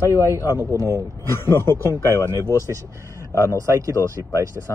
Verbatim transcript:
幸い、あの、この、今回は寝坊して、あの、再起動失敗して